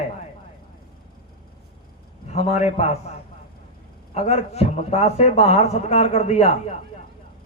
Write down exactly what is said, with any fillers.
हमारे पास अगर क्षमता से बाहर सत्कार कर दिया